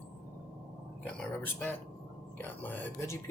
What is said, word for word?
Got my rubber spat. Got my veggie peel.